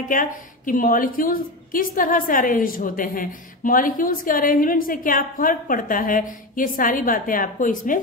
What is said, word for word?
क्या कि मॉलिक्यूल्स किस तरह से अरेंज होते हैं, मॉलिक्यूल्स के अरेंजमेंट से क्या फर्क पड़ता है, ये सारी बातें आपको इसमें